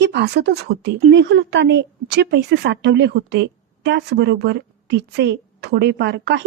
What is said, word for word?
ती भासतच होती. स्नेहलताने जे पैसे साठवले होते त्याचबरोबर तिचे थोडेफार काही